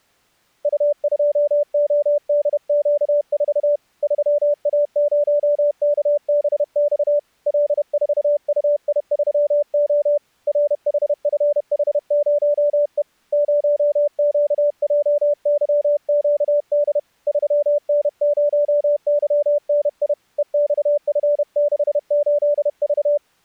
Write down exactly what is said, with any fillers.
(no speech)